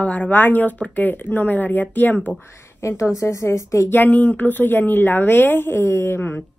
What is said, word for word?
lavar baños porque no me daría tiempo. Entonces, este, ya ni incluso ya ni lavé, eh,